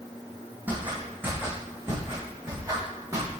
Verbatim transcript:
(no speech)